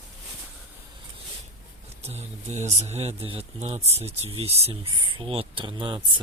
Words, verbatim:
Так, ДСГ дев'ятнадцять вісімсот тринадцять.